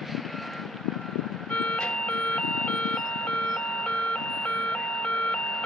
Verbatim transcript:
(no speech)